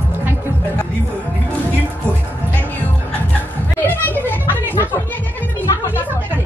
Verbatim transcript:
Thank you. ನೀವು ನೀವು gift ಕೊಡಿ. Thank you.